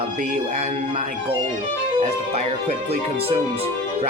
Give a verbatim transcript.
I'll be and my goal as the fire quickly consumes.